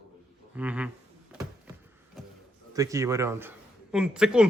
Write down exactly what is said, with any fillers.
Угу. Такий варіант. Ну, циклон